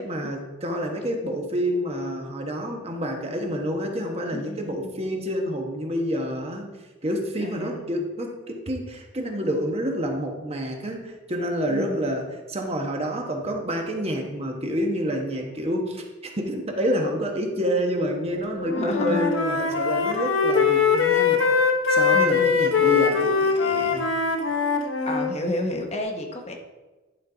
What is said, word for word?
mà coi lại mấy cái bộ phim mà hồi đó ông bà kể cho mình luôn á, chứ không phải là những cái bộ phim siêu anh hùng như bây giờ á. Kiểu phim mà nó kiểu nó cái cái cái năng lượng nó rất là mộc mạc á, cho nên là rất là xong rồi hồi đó còn có ba cái nhạc mà kiểu giống như là nhạc kiểu ý là không có ý chê nhưng mà nghe nó hơi hơi hơi nhưng mà thật sự là nó rất là Việt Nam so với lại cái nhạc bây giờ. Ờ, hiểu hiểu hiểu. Ê, vậy có vẻ